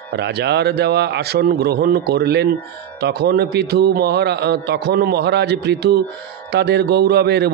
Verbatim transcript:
রাজার দেওয়া আসন গ্রহণ করলেন। তখন পৃথু মহারা তখন মহারাজ পৃথু তাদের গৌরবের